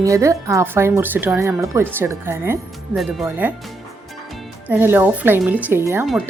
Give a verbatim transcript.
ഇത് ഹാഫായി മുറിച്ചിട്ട് വേണം നമ്മൾ പൊരിച്ചെടുക്കാൻ. ഇതുപോലെ അതിന് ലോ ഫ്ലെയിമിൽ ചെയ്യാം. മുട്ട